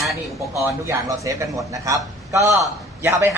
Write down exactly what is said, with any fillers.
นี่อุปกรณ์ทุกอย่างเราเซฟกันหมดนะครับก็อย่าไป